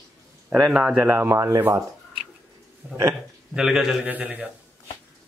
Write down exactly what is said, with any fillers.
अरे ना जला, मान ले बात। जल गया जल गया जल गया।